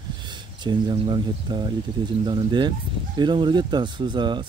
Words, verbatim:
젠장당했다 이렇게 되어진다는데, 이런 모르겠다 수사